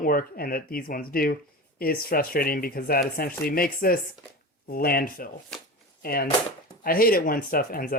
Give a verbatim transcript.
work and that these ones do is frustrating, because that essentially makes this landfill. And I hate it when stuff ends up